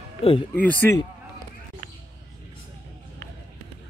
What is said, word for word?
You see.